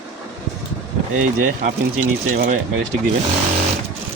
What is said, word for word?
এই যে half inch নিচে এভাবে ব্যালিস্টিক দিবে।